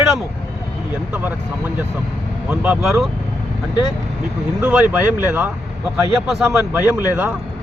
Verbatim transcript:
చేయడము ఇది ఎంతవరకు సమంజసం? మోహన్ బాబు గారు, అంటే మీకు హిందూ అని భయం లేదా? ఒక అయ్యప్ప స్వామి అని భయం లేదా?